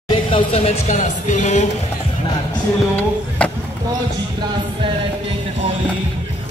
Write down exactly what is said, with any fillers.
Pěkná ósemečka na stylu, na chillu, končí transfer, pěkné olí.